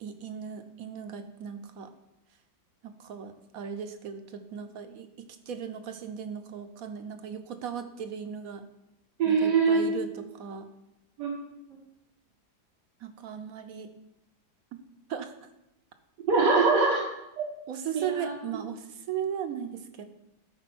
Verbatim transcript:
い犬犬がなんかなんかあれですけど、ちょっとなんかい生きてるのか死んでるのかわかんない、なんか横たわってる犬がえなんかいっぱいいるー、とか、うん。なんかあんまりおすいやすめ、まあおすすめではないですけど、